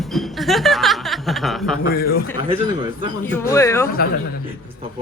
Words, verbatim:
뭐예요? 아, 해주는 거였어? 이거 뭐예요?